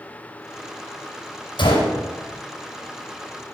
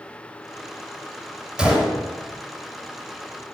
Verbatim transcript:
(no speech)